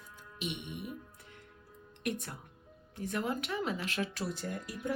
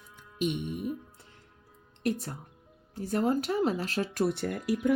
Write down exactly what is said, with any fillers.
I, i co? I załączamy nasze czucie i